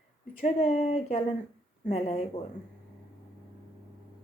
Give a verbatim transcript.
üçə də gəlin mələyi qoyun.